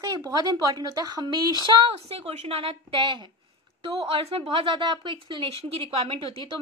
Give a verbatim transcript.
आपका ये बहुत इंपॉर्टेंट होता है, हमेशा उससे क्वेश्चन आना तय है। तो और इसमें बहुत ज़्यादा आपको एक्सप्लेनेशन की रिक्वायरमेंट होती है, तो